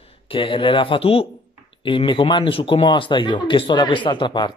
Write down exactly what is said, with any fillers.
Che la fa tu e mi comandi su come sta io, che sto da quest'altra parte.